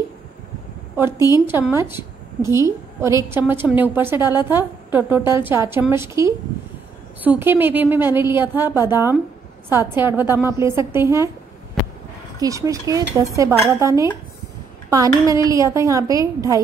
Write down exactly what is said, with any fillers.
और तीन चम्मच घी और एक चम्मच हमने ऊपर से डाला था, तो टोटल चार चम्मच घी। सूखे मेवे में मैंने लिया था बादाम, सात से आठ बादाम आप ले सकते हैं, किशमिश के दस से बारह दाने। पानी मैंने लिया था यहाँ पे ढाई